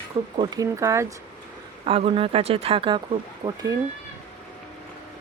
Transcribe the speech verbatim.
খুব কঠিন কাজ, আগুনের কাছে থাকা খুব কঠিন।